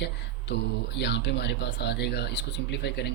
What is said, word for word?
तो यहाँ पे हमारे पास आ जाएगा, इसको सिंप्लीफाई करेंगे